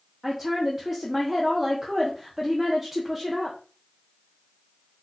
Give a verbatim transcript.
I turned and twisted my head all I could, but he managed to push it up.